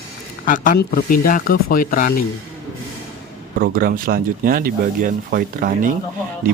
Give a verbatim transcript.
akan berpindah ke void running. Program selanjutnya di bagian void running, di